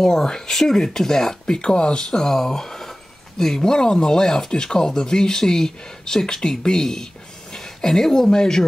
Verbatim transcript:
more suited to that because uh, the one on the left is called the V C sixty B, and it will measure